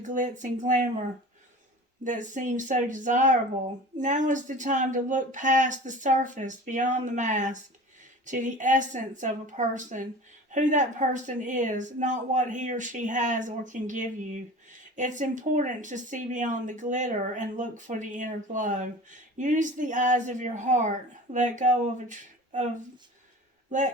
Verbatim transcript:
glitz and glamour that seemed so desirable. Now is the time to look past the surface, beyond the mask, to the essence of a person, who that person is, not what he or she has or can give you. It's important to see beyond the glitter and look for the inner glow. Use the eyes of your heart. Let go of a, of let